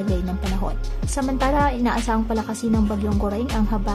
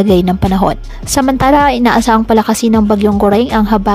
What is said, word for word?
ng panahon. Samantala, inaasahang palakasin ng bagyong Goreng ang haba